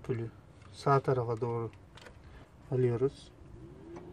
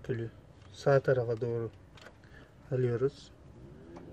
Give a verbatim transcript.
Pülü sağ tarafa doğru alıyoruz.